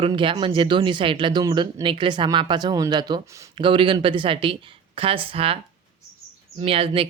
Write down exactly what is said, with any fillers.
करून घ्या, म्हणजे दोन्ही साईडला दुमडून नेकलेस हा मापाचा होऊन जातो. गौरी गणपतीसाठी खास हा मी आज नेक